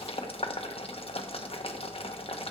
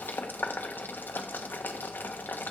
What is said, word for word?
(no speech)